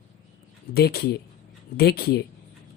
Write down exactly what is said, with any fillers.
देखिए देखिए